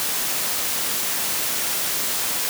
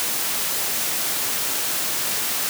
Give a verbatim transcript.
(no speech)